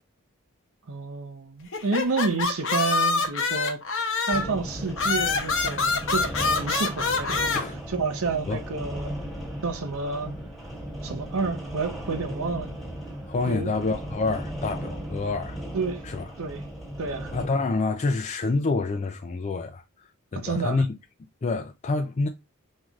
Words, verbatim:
哦，诶，那你喜欢比如说开放世界那种电影，你是否会就好像那个叫什么什么二，我也我有点忘了。荒野大镖客二》大表哥二对，是吧？对对呀、那当然了，这是神作中的神作呀。啊，真的啊、他那对他那